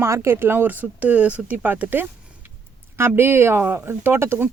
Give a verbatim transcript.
மார்க்கெட்லாம் ஒரு சுற்று சுற்றி பார்த்துட்டு அப்படியே தோட்டத்துக்கும்